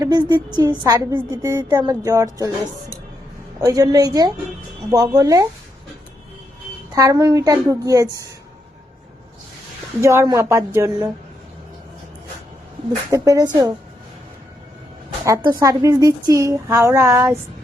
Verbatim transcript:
Service দিচ্ছি, service দিতে দিতে আমার জ্বর চলে এসছে। ওই জন্য এই যে বগলে থার্মোমিটার ঢুকিয়েছি জ্বর মাপার জন্য, বুঝতে পেরেছো? এত সার্ভিস দিচ্ছি হাওড়া